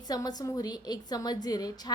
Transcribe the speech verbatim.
चमच मोहरी, एक चमच जिरे छान